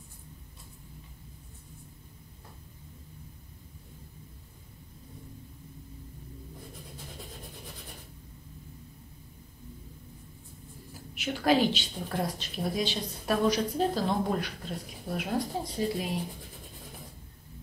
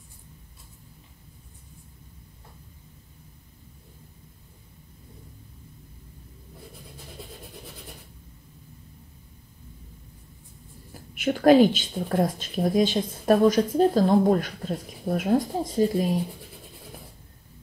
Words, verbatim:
Счет количества красочки. Вот я сейчас того же цвета, но больше краски положу. Она станет светлее.